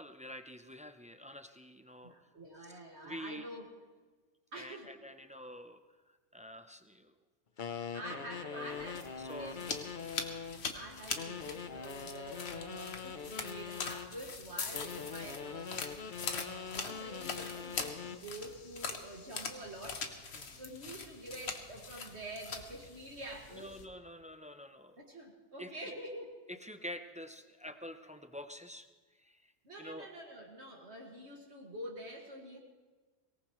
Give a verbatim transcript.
varieties we have here. Honestly, you know, Yeah, yeah, yeah. I, I we know. and, and, and you know, uh, s- I have I have so I have seen uh, cooking with housewife in my house. Uh, he used to go to uh, Jammu a lot, so he used to get uh, from there the Kashmiri no, apples. no, no, no, no, no, no. Acha, If you okay. if you get this apple from the boxes, No, you no, no, know, no, no, no. Uh, he used to go there, so he